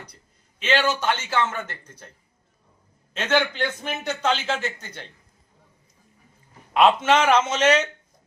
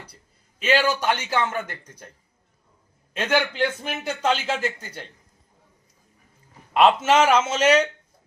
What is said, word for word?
এরও তালিকা আমরা দেখতে চাই, এদের প্লেসমেন্টের তালিকা দেখতে চাই। আপনার আমলে